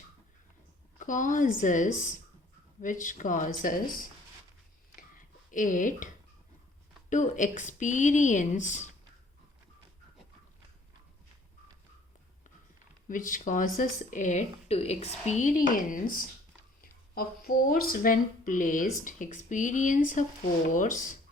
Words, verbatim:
causes which causes it to experience which causes it to experience a force when placed experience a force